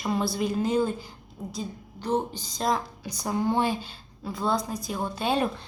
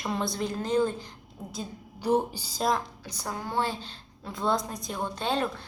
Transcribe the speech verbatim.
що ми звільнили дідуся самої власниці готелю